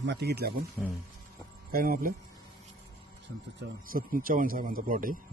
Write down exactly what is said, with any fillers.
माती घेतली आपण. काय नाव आपलं? संतोष चव्हाण. संतोष चव्हाण साहेबांचा प्लॉट आहे.